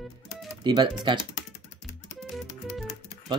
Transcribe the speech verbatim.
Di ba, Scotch?